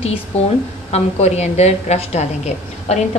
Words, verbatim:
teaspoon हम coriander crush डालेंगे और इन